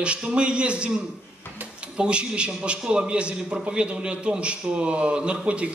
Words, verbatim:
Что мы ездим по училищам, по школам, ездили, проповедовали о том, что наркотики